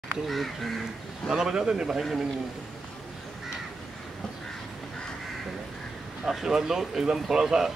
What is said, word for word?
Nada बजा देंगे भाई के मीनिंग आशीर्वाद लो एकदम थोड़ा सा